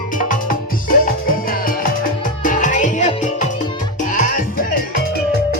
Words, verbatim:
(no speech)